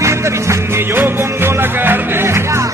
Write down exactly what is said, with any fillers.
yo pongo la carne.